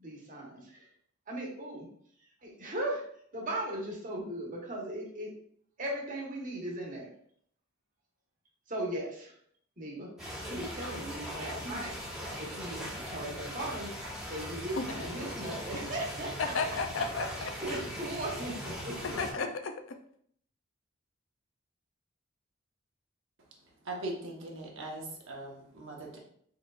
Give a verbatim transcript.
these signs. I mean, ooh, the Bible is just so good because it, it everything we need is in there. So yes, Neva, she was telling me last night I've been thinking it as um, Mother